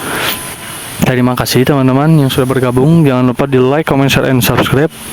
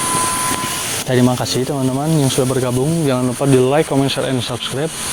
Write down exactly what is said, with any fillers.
Terima kasih teman-teman yang sudah bergabung. Jangan lupa di like, comment, share, and subscribe.